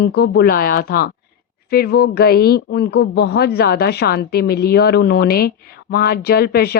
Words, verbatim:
उनको बुलाया था। फिर वो गई, उनको बहुत ज़्यादा शांति मिली और उन्होंने वहाँ जल प्रसाद